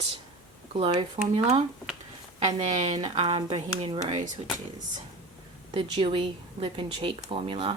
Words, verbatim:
Matte Glow formula, and then um, Bohemian Rose, which is the dewy lip and cheek formula.